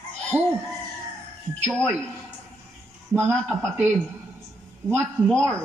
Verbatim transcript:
hope, joy. Mga kapatid, what more